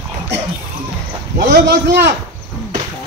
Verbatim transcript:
来来，王师傅。